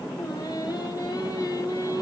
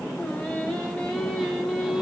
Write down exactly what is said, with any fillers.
(no speech)